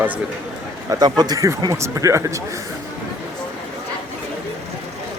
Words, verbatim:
Разве? А там подивимось, блядь.